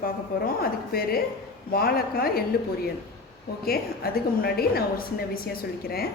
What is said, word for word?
பார்க்க போகிறோம். அதுக்கு பேர் வாழைக்காய் எள்ளு பொரியல். ஓகே, அதுக்கு முன்னாடி நான் ஒரு சின்ன விஷயம் சொல்லிக்கிறேன்.